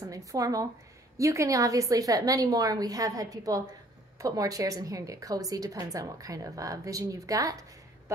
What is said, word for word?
something formal. You can obviously fit many more, and we have had people put more chairs in here and get cozy, depends on what kind of uh, vision you've got.